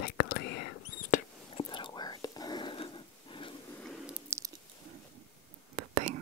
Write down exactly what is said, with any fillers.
pickliest, is that a word? The thing